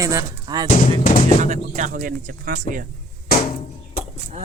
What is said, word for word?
इधर आज क्या हो गया, नीचे फंस गया।